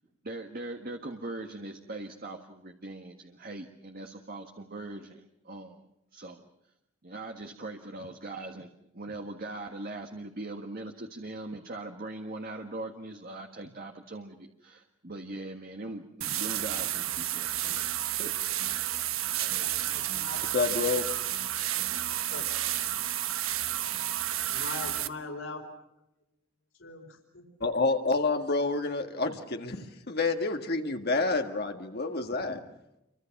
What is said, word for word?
Their their their conversion is based off of revenge and hate, and that's a false conversion. Um, so you know, I just pray for those guys, and whenever God allows me to be able to minister to them and try to bring one out of darkness, uh, I take the opportunity. But yeah, man, them them guys need to be careful. What's up, bro? Am I, am I allowed? True. Oh, hold, hold on, bro. We're gonna. I'm just kidding, man. They were treating you bad, Rodney. What was that?